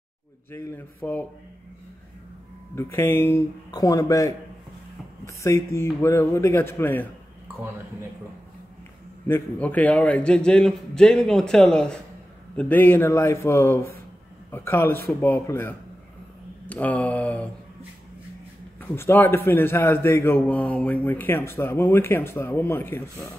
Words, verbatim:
Jalen Falk, Duquesne, cornerback, safety, whatever. What they got you playing? Corner, nickel. Nickel. Okay, all right. Jalen, Jalen gonna tell us the day in the life of a college football player. Uh, from start to finish, how's day go um, when when camp start? When when camp start? What month camp start?